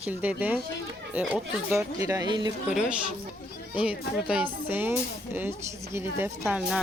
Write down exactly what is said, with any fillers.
şekilde de otuz dört lira elli kuruş. Evet, burada ise çizgili defterler